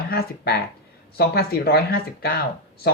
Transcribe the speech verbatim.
ห้าสิบแปด สองพันสี่ร้อยห้าสิบเก้า